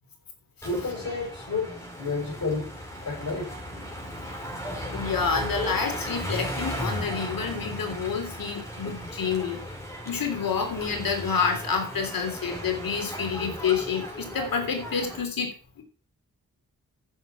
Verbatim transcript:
Local sites look magical at night. Yeah, the lights reflecting on the river make the whole scene look dreamy. You should walk near the ghats after sunset. The breeze feels refreshing. It's the perfect place to sit